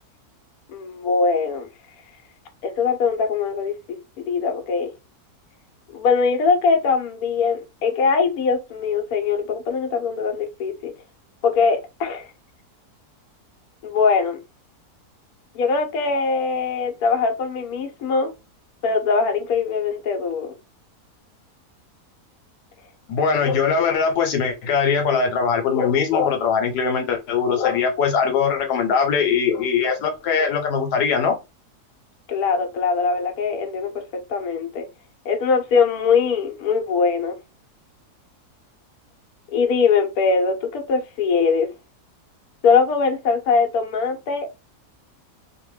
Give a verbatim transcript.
Bueno, es una pregunta como algo difícil, porque, bueno, yo creo que también, es que, ay, Dios mío, señor, ¿por qué ponen esta pregunta tan difícil? Porque, bueno, yo creo que trabajar por mí mismo, pero trabajar increíblemente duro. Bueno, yo la verdad pues sí me quedaría con la de trabajar por mí mismo, pero trabajar increíblemente duro sería pues algo recomendable y, y es lo que, lo que me gustaría, ¿no? Claro, claro, la verdad que entiendo perfectamente. Es una opción muy, muy buena. Y dime, Pedro, ¿tú qué prefieres? ¿Solo comer salsa de tomate